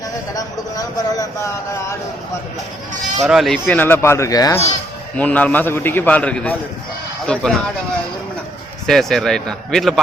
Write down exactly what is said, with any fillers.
பரவாயில்ல, இப்பயே நல்லா பால் இருக்கு. மூணு நாலு மாசம் குட்டிக்கு பால் இருக்குது. சூப்பர்ண்ணா. சரி சரி ரைட்ண்ணா. வீட்டில்